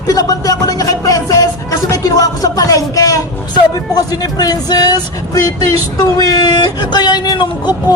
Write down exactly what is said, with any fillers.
Pinabantay ako na niya kay Princess kasi may kinuha ko sa palengke. Sabi po kasi ni Princess, British to eh. Kaya ininom ko po.